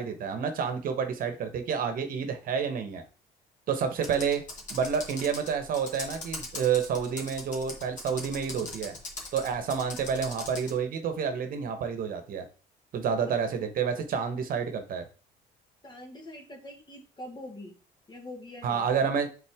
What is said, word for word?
देता है। हम ना चांद के ऊपर डिसाइड करते हैं कि आगे ईद है या नहीं है। तो सबसे पहले मतलब इंडिया में तो ऐसा होता है ना कि सऊदी में जो पहले सऊदी में ईद होती है तो ऐसा मानते पहले वहाँ पर ईद होएगी तो फिर अगले दिन यहाँ पर ईद हो जाती है। तो ज़्यादातर ऐसे देखते हैं। वैसे चांद डिसाइड करता है, चांद डिसाइड करता है कि ईद कब होगी या होगी या हाँ, अगर हमें